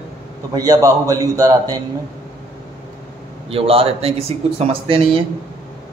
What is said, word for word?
तो भैया बाहुबली उतर आते हैं इनमें, ये उड़ा देते हैं, किसी कुछ समझते नहीं है।